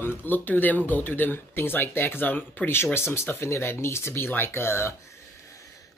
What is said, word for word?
um, look through them, go through them, things like that, because I'm pretty sure some stuff in there that needs to be like uh